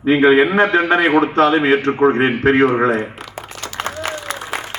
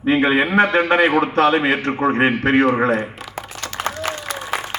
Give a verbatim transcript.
நீங்கள் என்ன தண்டனை கொடுத்தாலும் ஏற்றுக்கொள்கிறேன் பெரியோர்களே.